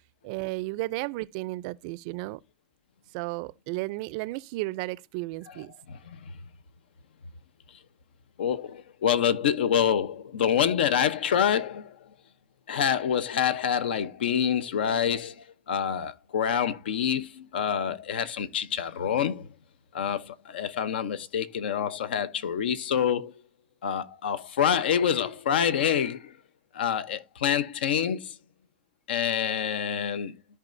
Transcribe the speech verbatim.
Uh, you get everything in that dish, you know. So let me let me hear that experience, please. Well, well, the well, the one that I've tried had was had had like beans, rice, uh, ground beef. Uh, it had some chicharrón. Uh, if, if I'm not mistaken, it also had chorizo. Uh, a fry. It was a fried egg, uh, plantains, and